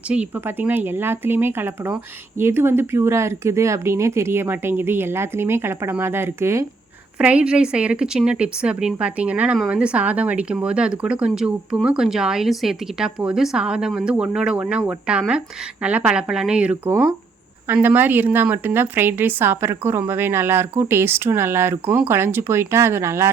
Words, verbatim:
இப்போ பார்த்திங்கன்னா எல்லாத்துலேயுமே கலப்படம். எது வந்து பியூராக இருக்குது அப்படின்னே தெரிய மாட்டேங்குது. எல்லாத்துலேயுமே கலப்படமாக தான் இருக்குது. ஃப்ரைட் ரைஸ் செய்கிறதுக்கு சின்ன டிப்ஸ் அப்படின்னு பார்த்தீங்கன்னா, நம்ம வந்து சாதம் வடிக்கும்போது அது கூட கொஞ்சம் உப்பும் கொஞ்சம் ஆயிலும் சேர்த்துக்கிட்டால் போது சாதம் வந்து ஒன்றோட ஒன்றா ஒட்டாமல் நல்லா பளபளன்னு இருக்கும். அந்த மாதிரி இருந்தால் மட்டும்தான் ஃப்ரைட் ரைஸ் சாப்பிட்றதுக்கும் ரொம்பவே நல்லாயிருக்கும், டேஸ்ட்டும் நல்லாயிருக்கும். குழஞ்சி போயிட்டால் அது நல்லா